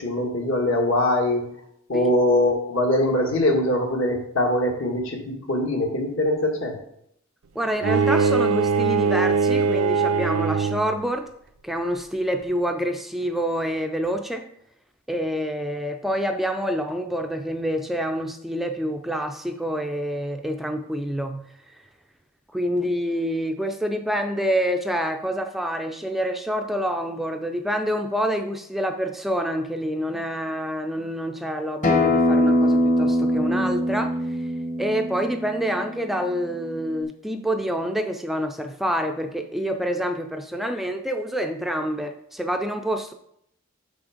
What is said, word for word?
in mente io alle Hawaii, o magari in Brasile usano proprio delle tavolette invece piccoline, che differenza c'è? Guarda, in realtà sono due stili diversi, quindi ci abbiamo la shortboard, che è uno stile più aggressivo e veloce, e poi abbiamo il longboard, che invece è uno stile più classico e, e tranquillo. Quindi questo dipende, cioè cosa fare, scegliere short o longboard, dipende un po' dai gusti della persona anche lì, non è, non, non c'è l'obbligo di fare una cosa piuttosto che un'altra e poi dipende anche dal tipo di onde che si vanno a surfare, perché io per esempio personalmente uso entrambe, se vado in un posto